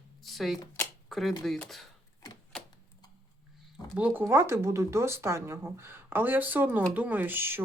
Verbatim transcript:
цей кредит. Блокувати будуть до останнього. Але я все одно думаю, що